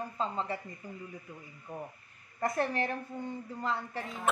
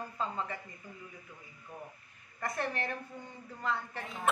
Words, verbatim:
Ang pamagat nitong lulutuin ko. Kasi meron pong dumaan kanina